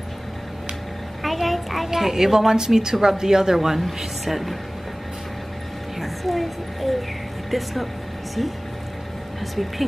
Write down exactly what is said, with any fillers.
I got, I got okay, Ava wants me to rub the other one, she said. Here. This one's eight. Like this, look. See? It has to be pink.